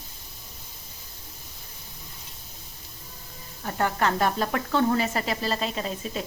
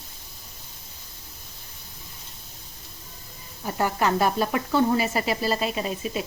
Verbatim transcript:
आता कांदा आपला पटकन होण्यासाठी आपल्याला काय करायचे, त्या